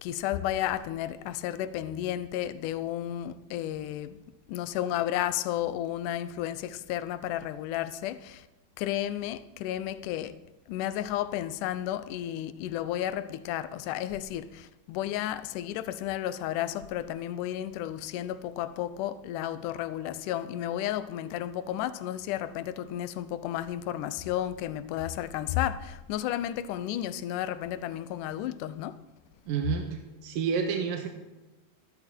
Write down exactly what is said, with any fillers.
quizás vaya a tener a ser dependiente de un, eh, no sé, un abrazo o una influencia externa para regularse, créeme, créeme que me has dejado pensando y, y lo voy a replicar. O sea, es decir, voy a seguir ofreciéndole los abrazos, pero también voy a ir introduciendo poco a poco la autorregulación y me voy a documentar un poco más. No sé si de repente tú tienes un poco más de información que me puedas alcanzar, no solamente con niños, sino de repente también con adultos, ¿no? Uh-huh. Sí, he tenido ese